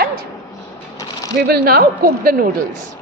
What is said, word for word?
And we will now cook the noodles.